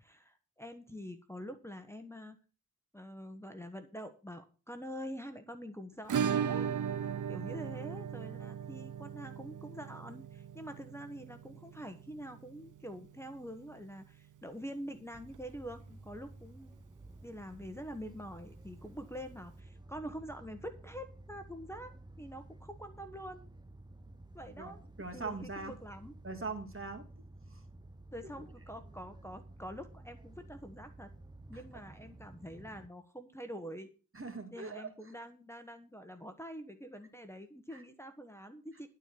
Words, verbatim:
Em thì có lúc là em, a, ờ, gọi là, vận động bảo: "Con ơi, hai mẹ con mình cùng dọn nhé!" Kiểu như thế, rồi là thì con nàng cũng cũng dọn. Nhưng mà thực ra thì là cũng không phải khi nào cũng, kiểu, theo hướng, gọi là, động viên nịnh nàng như thế được. Có lúc cũng đi làm về rất là mệt mỏi thì cũng bực lên bảo: "Con mà không dọn phải vứt hết ra thùng rác!" Thì nó cũng không quan tâm luôn. Vậy Rồi, đó, rồi thì xong nhiều làm khi cũng bực sao? lắm. Rồi xong làm sao? Rồi xong cứ có có có có lúc em cũng vứt ra thùng rác thật, nhưng mà em cảm thấy là nó không thay đổi, nên là em cũng đang đang đang, gọi là, bó tay về cái vấn đề đấy, cũng chưa nghĩ ra phương án. Thế chị?